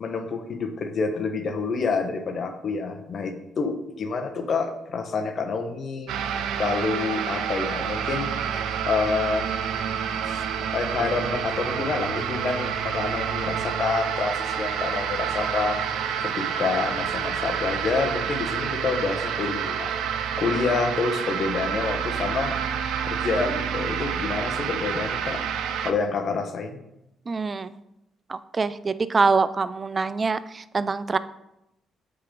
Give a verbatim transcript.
menempuh hidup kerja terlebih dahulu ya daripada aku ya. Nah itu gimana tuh Kak perasaannya Kak Naomi? Lalu apa ya, mungkin, eee, environment atau lingkungan lah, lingkungan Kak Naomi rasakan, transisi yang Kak Naomi rasakan ketika masa-masa belajar, mungkin di sini kita udah sebut kuliah, terus perbedaannya waktu sama kerja gitu, itu gimana sih perbedaannya Kak, kalau yang Kakak rasain? Mmm, oke. Jadi kalau kamu nanya tentang tra